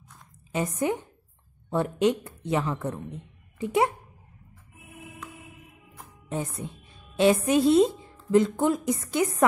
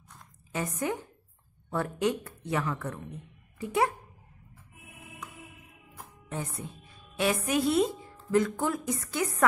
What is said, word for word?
ऐसे और एक यहाँ करूँगी, ठीक है, ऐसे ऐसे ही बिल्कुल इसके साथ